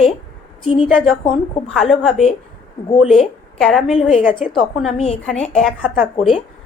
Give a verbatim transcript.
চিনিটা যখন খুব ভালোভাবে গলে ক্যারামেল হয়ে গেছে তখন আমি এখানে এক হাতা করে